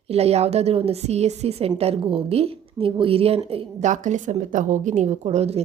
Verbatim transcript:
ಇಲ್ಲ ಯಾವುದಾದ್ರೂ ಒಂದು ಸಿ ಎಸ್ ಸಿ ಸೆಂಟರ್ಗೆ ಹೋಗಿ ನೀವು ಹಿರಿಯ ದಾಖಲೆ ಸಮೇತ ಹೋಗಿ ನೀವು ಕೊಡೋದ್ರಿಂದ